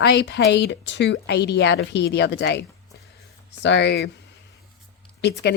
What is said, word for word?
I paid two eighty out of here the other day. So it's going